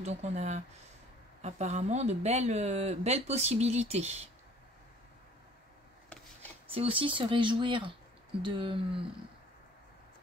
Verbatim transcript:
Donc on a apparemment de belles, euh, belles possibilités. C'est aussi se réjouir de,